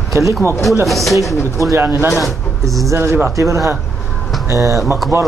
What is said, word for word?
كان ليك مقولة في السجن بتقول يعني ان انا الزنزانة دي بعتبرها مقبرة